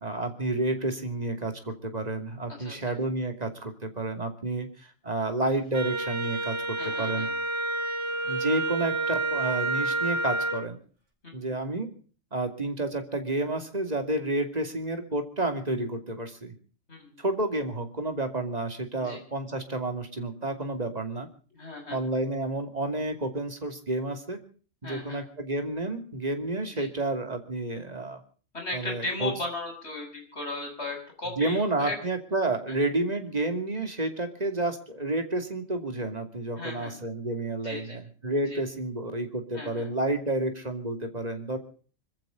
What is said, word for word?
আ আপনি রে ট্রেসিং নিয়ে কাজ করতে পারেন, আপনি আচ্ছা, আচ্ছা। শ্যাডো নিয়ে কাজ করতে পারেন, আপনি আ লাইট ডাইরেকশন নিয়ে কাজ করতে হুম, হুম, পারেন। হুম। যেকোনো একটা আ নিশ নিয়ে কাজ করেন। হুম। যে আমি আ তিন টা চার টা গেম আছে যাদের রে ট্রেসিং এর কোডটা আমি তৈরি করতে পারছি। হুম। ছোট গেম হোক কোন ব্যাপার না। সেটা জি। পঞ্চাশ টা মানুষ চিনুক তা কোন ব্যাপার না। হ্যাঁ, হ্যাঁ। অনলাইনে এমন অনেক ওপেন সোর্স গেম আছে। হ্যাঁ, যেকোনো হ্যাঁ। একটা গেম নেন, গেম নিয়ে জি। সেইটার আপনি আ মানে একটা মানে ডেমো কোডস বানানো তৈরি করা বা একটু কপি ডেমো না, এক আপনি একটা হুম। রেডিমেড গেম নিয়ে সেটাকে জাস্ট রে ট্রেসিং তো বুঝেন আপনি যখন হ্যাঁ, হ্যাঁ। আছেন গেমিং এর জি, জি, লাইনে। রে জি। ট্রেসিং ব ই করতে হ্যাঁ, পারেন, হ্যাঁ। লাইট ডাইরেকশন বলতে পারেন। ধর